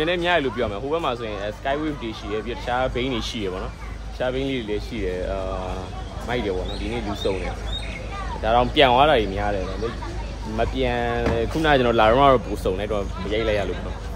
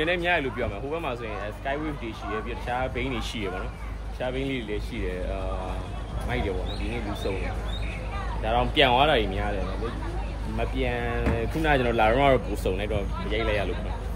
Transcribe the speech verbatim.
Then yeah, look, you know, who am I saying? Skyway dish, you get sharping is she, one. Sharping is she, uh, my dear one, you need to so. There are piano in here, Matian, Kuna, Larma, Busso, I don't know.